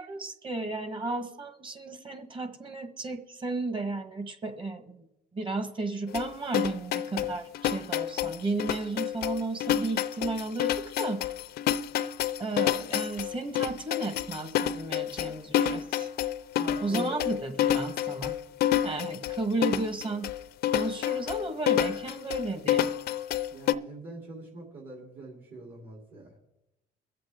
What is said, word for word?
Diyoruz ki yani alsam şimdi seni tatmin edecek, senin de yani üç be eee, biraz tecrüben var, hani ne kadar şey de olsa, yeni mezun falan olsa bir ihtimal alırdık da, eee, yani seni tatmin etmez bizim vereceğimiz ücret. O zaman da dedim ben sana. Yani kabul ediyorsan konuşuruz ama böyleyken böyle diye. Ya evden çalışmak kadar güzel bir şey olamaz ya.